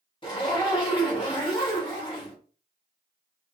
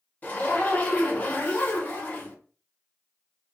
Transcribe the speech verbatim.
(no speech)